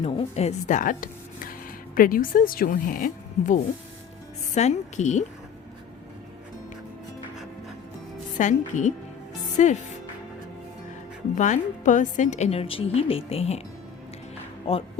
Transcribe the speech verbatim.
no is that producers जो हैं वो सन की सन की सिर्फ वन परसेंट एनर्जी ही लेते हैं और